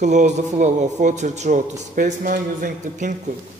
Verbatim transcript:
Close the flow of water through the spaceman using the pin hook.